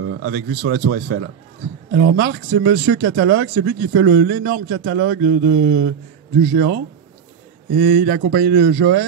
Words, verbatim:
euh, avec vue sur la Tour Eiffel. Alors Marc, c'est Monsieur Catalogue, c'est lui qui fait l'énorme catalogue de, de, du géant. Et il est accompagné de Joël.